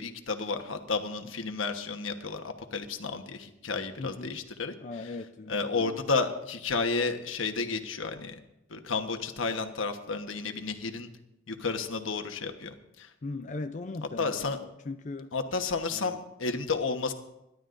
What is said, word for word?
bir kitabı var. Hatta bunun film versiyonunu yapıyorlar. Apocalypse Now diye, hikayeyi biraz Hı-hı. değiştirerek. Ha, evet, evet. Ee, orada da hikaye şeyde geçiyor hani Kamboçya, Tayland taraflarında yine bir nehirin yukarısına doğru şey yapıyor. Hı, evet o muhtemelen. Hatta, san- Çünkü... hatta sanırsam elimde olması